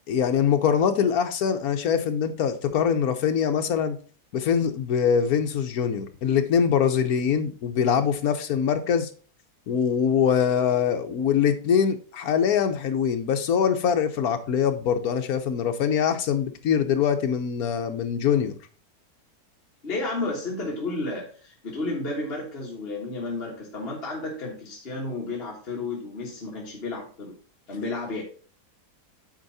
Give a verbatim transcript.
يعني المقارنات الأحسن أنا شايف إن أنت تقارن رافينيا مثلا بفين بفينسوس جونيور. الاتنين برازيليين وبيلعبوا في نفس المركز و... والاتنين حاليا حلوين، بس هو الفرق في العقليات برضو. أنا شايف إن رافينيا أحسن بكتير دلوقتي من من جونيور. ليه يا عم؟ بس انت بتقول بتقول امبابي مركز ويمين يامال مركز. طب ما انت عندك كان كريستيانو بيلعب فيرود وميسي ما كانش بيلعب فيرود، كان بيلعب ايه؟